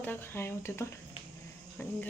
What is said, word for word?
आता काय होते तर आणि